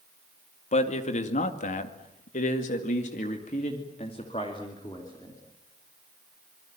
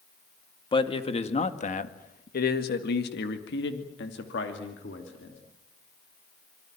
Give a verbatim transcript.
But if it is not that, it is at least a repeated and surprising coincidence.